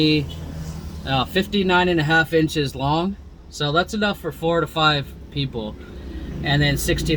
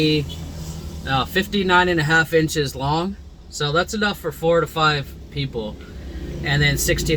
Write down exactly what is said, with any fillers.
uh, fifty-nine and a half inches long, so that's enough for four to five people, and then sixteen